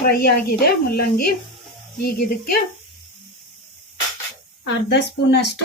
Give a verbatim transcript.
Fry ಆಗಿದೆ ಮುಲ್ಲಂಗಿ. ಈಗ ಇದಕ್ಕೆ ಅರ್ಧ ಸ್ಪೂನಷ್ಟು